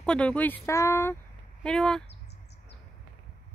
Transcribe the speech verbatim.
놀고 있어. 이리 와.